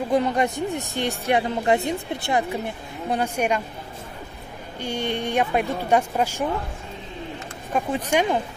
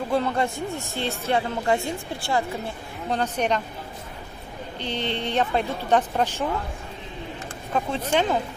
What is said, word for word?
Другой магазин, здесь есть рядом магазин с перчатками Buonasera. И я пойду туда, спрошу, в какую цену.